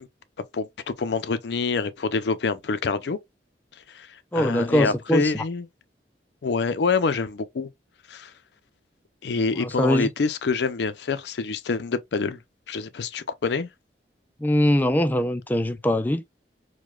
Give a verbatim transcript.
bah, pour, plutôt pour m'entretenir et pour développer un peu le cardio. Oh, Euh, et d'accord, c'est cool ça. après, ouais, ouais, moi j'aime beaucoup. Et, et Ouais, ça pendant veut- l'été, ce que j'aime bien faire, c'est du stand-up paddle. Je sais pas si tu connais. Hmm, Non, j'avais entendu parler.